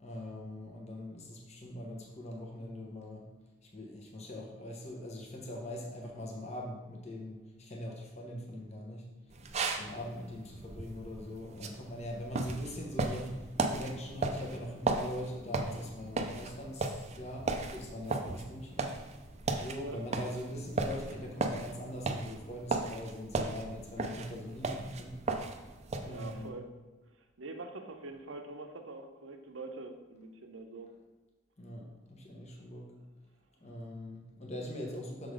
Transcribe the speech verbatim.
Ähm, und dann ist es bestimmt mal ganz cool am Wochenende mal. Ich, will, ich muss ja auch, weißt du, also ich finde es ja auch meist einfach mal so einen Abend mit dem, ich kenne ja auch die Freundin von ihm gar nicht, einen Abend mit ihm zu verbringen oder so. Und dann kommt man ja, wenn man so ein bisschen so Menschen hat, ich habe ja noch ein paar Leute damals aus meinem Auslandsjahr, das war nach München. So, wenn man da so ein bisschen Leute kennt, da kommt man ganz anders in die Freundeskreise und so weiter, als wenn man sich da so nie macht. Ja, voll. Nee, mach das auf jeden Fall. Thomas hat auch korrekte Leute in München, also. Ja, hab ich eigentlich schon Bock. Ähm, und der ist mir jetzt auch super